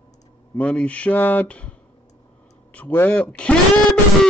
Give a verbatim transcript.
Money shot. twelve. Kimmy!